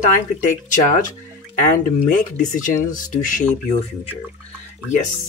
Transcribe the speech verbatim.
time to take charge and make decisions to shape your future. Yes,